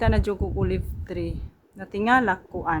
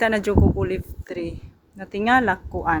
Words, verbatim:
kita na jud ko olive tree. Natingala ko an